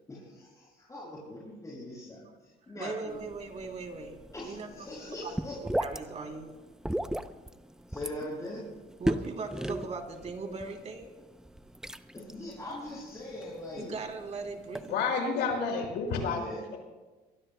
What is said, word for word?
Wait, wait, wait, wait, wait, wait, wait. You're not going to talk about dingleberries, are you? Wait a minute. Would you about to talk about the dingleberry thing? Yeah, I'm just saying, like. You gotta let it breathe. Right, you gotta let it breathe like it.